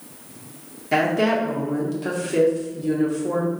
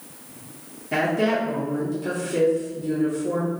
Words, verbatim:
At that moment, a fifth uniform